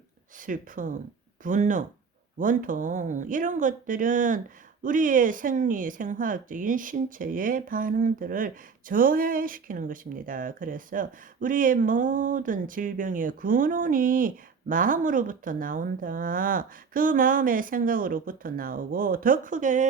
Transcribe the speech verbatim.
슬픔, 분노, 원통 이런 것들은 우리의 생리, 생화학적인 신체의 반응들을 저해시키는 것입니다. 그래서 우리의 모든 질병의 근원이 마음으로부터 나온다. 그 마음의 생각으로부터 나오고 더 크게